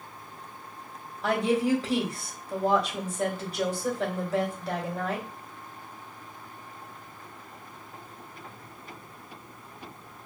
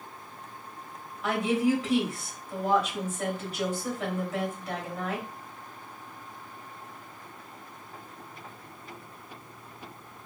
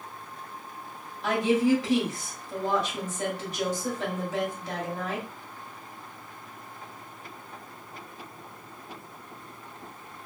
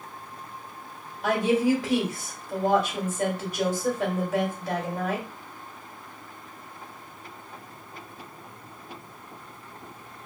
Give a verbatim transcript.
I give you peace, the watchman said to Joseph and the Beth Dagonite.